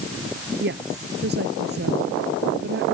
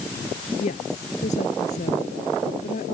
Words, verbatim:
Iya, itu sangat kasihan. Karena